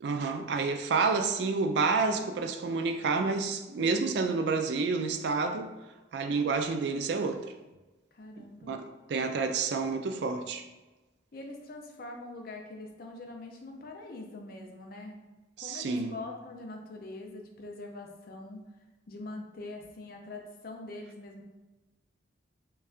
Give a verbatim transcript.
Aham. Aí fala, assim, o básico para se comunicar, mas mesmo sendo no Brasil, no estado, a linguagem deles é outra. Caramba. Tem a tradição muito forte. E eles transformam o lugar que eles estão geralmente num paraíso mesmo, né? Como eles Sim. gostam de natureza, de preservação, de manter assim a tradição deles mesmo.